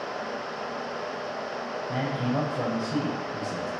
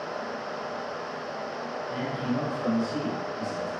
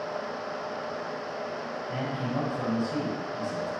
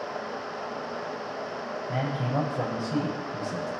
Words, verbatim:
and came up from the sea, he says.